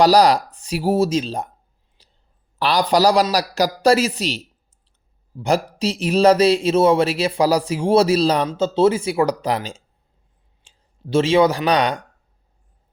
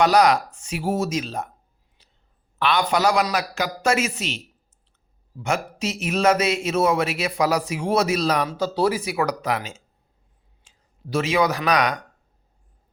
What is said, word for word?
ಫಲ ಸಿಗುವುದಿಲ್ಲ. ಆ ಫಲವನ್ನು ಕತ್ತರಿಸಿ ಭಕ್ತಿ ಇಲ್ಲದೆ ಇರುವವರಿಗೆ ಫಲ ಸಿಗುವುದಿಲ್ಲ ಅಂತ ತೋರಿಸಿಕೊಡುತ್ತಾನೆ. ದುರ್ಯೋಧನ